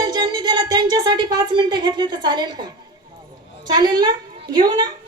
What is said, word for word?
ज्यांनी दिला त्यांच्यासाठी पाच मिनिटं घेतले तर चालेल का? चालेल ना? घेऊ ना.